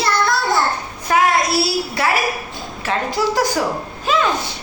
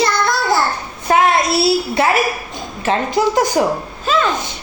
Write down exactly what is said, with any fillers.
গাড়ি গাড়ি চলতেছো? হ্যাঁ।